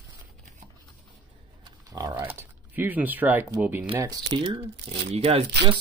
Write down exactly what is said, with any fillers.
All right, Fusion Strike will be next here, and you guys just